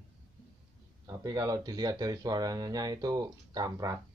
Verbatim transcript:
Tapi kalau dilihat dari suaranya itu kamprat.